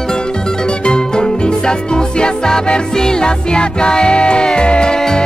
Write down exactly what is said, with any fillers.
con mis astucias a ver si la hacía caer.